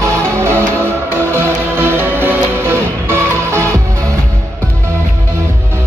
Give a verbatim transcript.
(no speech)